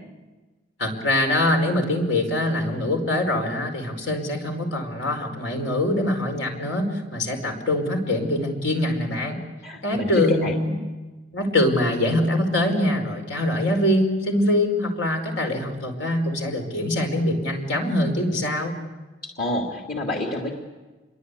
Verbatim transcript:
Thật ra đó, nếu mà tiếng Việt á, là ngôn ngữ quốc tế rồi á, thì học sinh sẽ không có còn lo học ngoại ngữ để mà hội nhập nữa, mà sẽ tập trung phát triển kỹ năng chuyên ngành này bạn. Các Mình thích cái này. trường các trường mà dễ hợp tác quốc tế nha, rồi trao đổi giáo viên, sinh viên hoặc là các tài liệu học thuật á, cũng sẽ được chuyển sang tiếng Việt nhanh chóng hơn chứ làm sao. Ồ, nhưng mà vậy trong cái